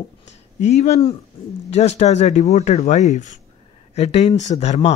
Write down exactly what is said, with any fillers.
even just as a devoted wife attains dharma,